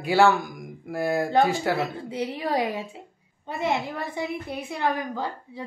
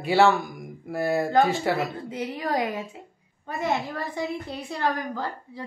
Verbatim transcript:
গেলাম three star hotel. দেরিও হয়ে গেছে, আমাদের অ্যানিভার্সারি তেইশে নভেম্বর।